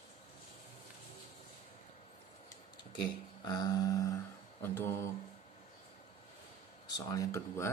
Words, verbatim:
Oke, uh, untuk soal yang kedua,